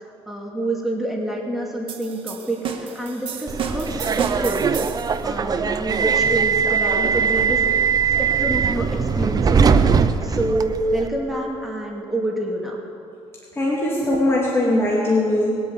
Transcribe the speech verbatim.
uh, who is going to enlighten us on the same topic and discuss how the spectrum, uh, which is varying from various spectrum of your experiences. So, welcome, ma'am, and over to you now. Thank you so much for inviting me.